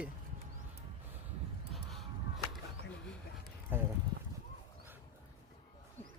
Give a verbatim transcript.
Ayo.